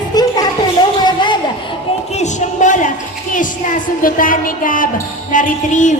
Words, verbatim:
Tatulong mga gada kay Kish ang bola. Kish na sundutan ni Gab na retrieve.